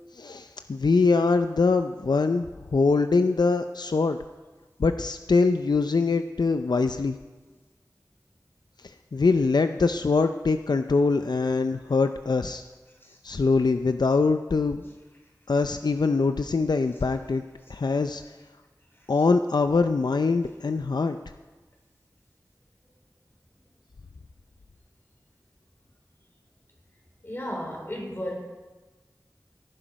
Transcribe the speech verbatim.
We are the one holding the sword, but still using it uh, wisely. We let the sword take control and hurt us slowly without uh, us even noticing the impact it has on our mind and heart. Yeah, it was.